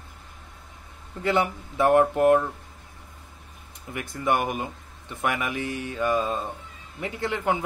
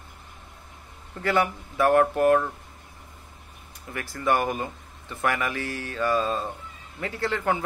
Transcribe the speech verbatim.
গেলাম, দেওয়ার পর ভ্যাকসিন দেওয়া হলো। তো ফাইনালি মেডিকেলের